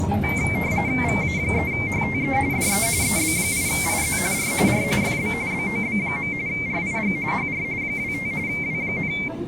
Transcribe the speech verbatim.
제 마스크를 착용하여 주시고 필요한 대화와 상황은 가급적 전화해 주시길 바랍니다. 감사합니다.